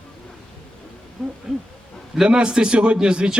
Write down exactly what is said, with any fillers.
Для нас це сьогодні звичайно.